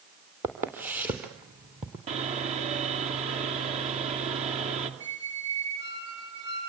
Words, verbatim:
(no speech)